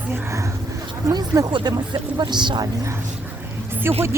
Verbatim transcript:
Ми знаходимося у Варшаві. Сьогодні